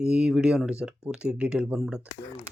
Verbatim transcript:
ಈ ವಿಡಿಯೋ ನೋಡಿ ಸರ್, ಪೂರ್ತಿ ಡೀಟೇಲ್ ಬಂದ್ಬಿಡುತ್ತೆ.